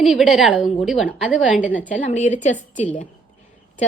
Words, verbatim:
ഇനി ഇവിടെ ഒരു അളവും കൂടി വേണം. അത് വേണ്ടതെന്ന് വെച്ചാൽ നമ്മൾ ഈ ഒരു ചെസ്റ്റ് ഇല്ലേ,